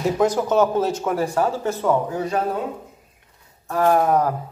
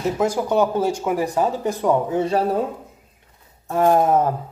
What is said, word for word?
Depois que eu coloco o leite condensado, pessoal, eu já não... Ah,